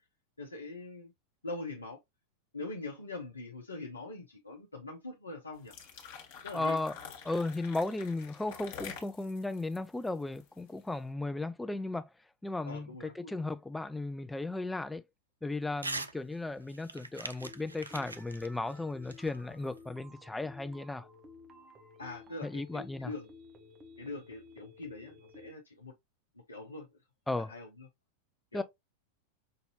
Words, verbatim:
nó sẽ lâu hơn hiến máu. Nếu mình nhớ không nhầm thì hồ sơ hiến máu thì chỉ có tầm năm phút thôi là xong nhỉ? Ờ, ừ, hiến máu thì mình không không cũng không không nhanh đến năm phút đâu, bởi cũng cũng khoảng mười mười lăm phút đấy. Nhưng mà nhưng mà Ờ, mình đúng rồi, cái năm cái phút. trường hợp của bạn thì mình mình thấy hơi lạ đấy. Bởi vì là, kiểu như là, mình đang tưởng tượng là một bên tay phải của mình lấy máu xong rồi nó truyền lại ngược vào bên tay trái à, hay như thế nào? À, tức là Hay ý của bạn như thế cái nào? đường cái đường cái cái ống kim đấy nhá, nó sẽ chỉ có một một cái ống thôi, không phải là Ờ. hai ống đâu. Tức là